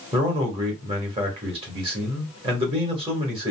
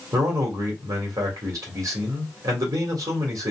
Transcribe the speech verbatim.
There were no great manufactories to be seen, and the bane of so many cities